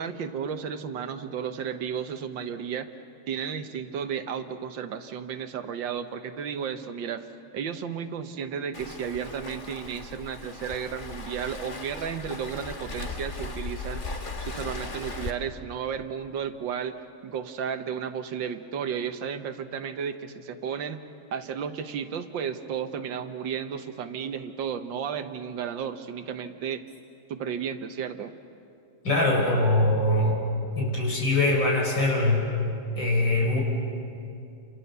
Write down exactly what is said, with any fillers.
que todos los seres humanos y todos los seres vivos en su mayoría tienen el instinto de autoconservación bien desarrollado. ¿Por qué te digo eso? Mira, ellos son muy conscientes de que si abiertamente inician una tercera guerra mundial o guerra entre dos grandes potencias que utilizan sus armamentos nucleares, no va a haber mundo el cual gozar de una posible victoria. Ellos saben perfectamente de que si se ponen a hacer los chachitos, pues todos terminamos muriendo, sus familias y todo. No va a haber ningún ganador, sino únicamente supervivientes, ¿cierto? Claro, como inclusive van a ser eh,